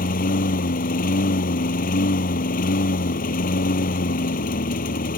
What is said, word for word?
(no speech)